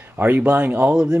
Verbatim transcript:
Are you buying all of them